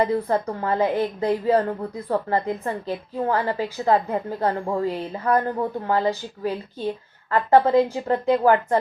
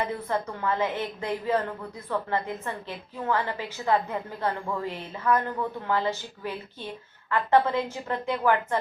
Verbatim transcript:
या दिवसात तुम्हाला एक दैवी अनुभूती, स्वप्नातील संकेत किंवा अनपेक्षित आध्यात्मिक अनुभव येईल. हा अनुभव तुम्हाला शिकवेल की आत्तापर्यंतची प्रत्येक वाटचाल